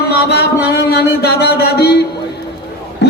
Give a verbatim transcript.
মা বাপ, নানা নানি, দাদা দাদি,